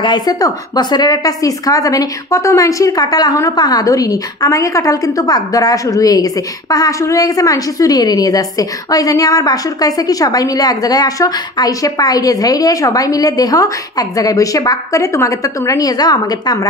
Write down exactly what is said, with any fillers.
লাগাইছে তো বছরের একটা শীষ খাওয়া যাবে না। কত মানুষের কাঁঠাল এখনও পাহা ধরিনি, আমাকে কাঁঠাল কিন্তু পাক ধরা শুরু হয়ে গেছে, পাহা শুরু হয়ে গেছে, মানুষ চুরিয়ে নিয়ে যাচ্ছে। ওই জন্য আমার বাসুর কাছে কি সবাই মিলে এক জায়গায় আসো, আইসে পাইড়ে ঝাইড়ে সবাই মিলে দেহ এক জায়গায় বসে বাক করে তোমাকে তো তোমরা নিয়ে যাও, আমাকে তো আমরা